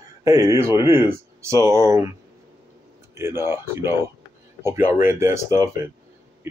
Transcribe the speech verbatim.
hey, it is what it is. So, um, and, uh, you know, hope y'all read that stuff and,